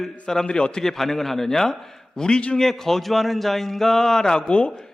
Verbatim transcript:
사람들이 어떻게 반응을 하느냐? 우리 중에 거주하는 자인가? 라고